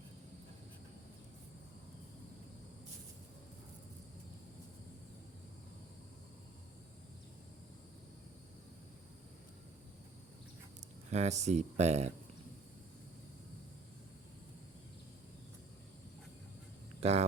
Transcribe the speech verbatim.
ห้าสี่แปดเก้า